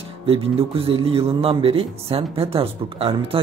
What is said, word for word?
ve bin dokuz yüz elli yılından beri Sankt Petersburg Ermitaj